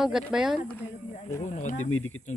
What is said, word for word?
Agat ba yan? Oo, nakadimidikit ng